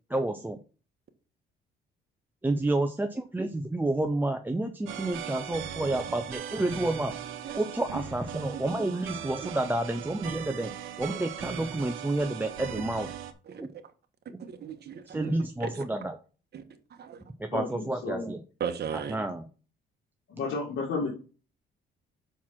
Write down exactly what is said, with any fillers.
ɛwɔ so nti your certain places bi wɔ hɔ no ma ɛnyɛ chieftain transfer for ya but the area bi wɔ no a auto asase no wɔn a release wɔ so dadaada nti wɔn yɛ dɛdɛ wɔn de ka document no yɛ dɛdɛ ɛde ma wo sɛ lease wɔ so dada ɛfa so so ati ase aha but but